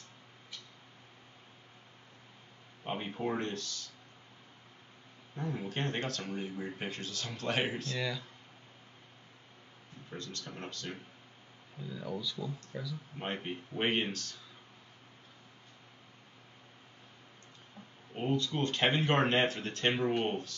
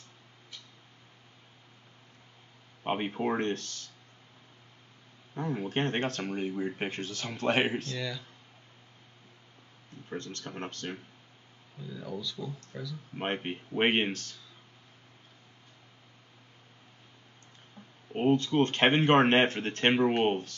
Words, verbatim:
Bobby Portis. Oh, well, again, they got some really weird pictures of some players. Yeah. Prism's coming up soon. Is it an old school Prism? Might be. Wiggins. Old school of Kevin Garnett for the Timberwolves.